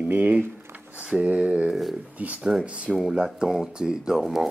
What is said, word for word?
Mais ces distinctions latentes et dormantes